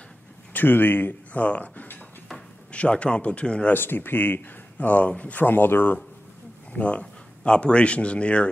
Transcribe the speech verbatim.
to the uh, Shock-Trough Platoon or S T P uh, from other uh, operations in the area.